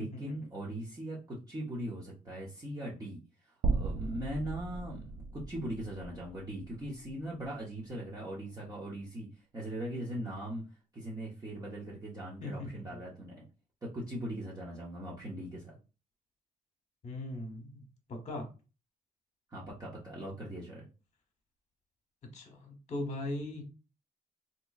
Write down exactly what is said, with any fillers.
हुँ, लेकिन हुँ। ओडिसी या कुचिपुड़ी हो सकता है, सी या डी। अ, मैं ना कुचिपुड़ी के साथ जाना चाहूँगा, डी, क्योंकि सी ना बड़ा अजीब सा लग रहा है, ओडिशा का ओडिसी। ऐसा लग रहा है कि जैसे नाम किसी ने फेर बदल करके जानकर ऑप्शन डाला है तूने। तो कुचिपुड़ी के साथ जाना चाहूँगा मैं, ऑप्शन डी के साथ। हुँ, पक्का? हाँ पक्का पक्का, लॉक कर दिया जाए। अच्छा, तो भाई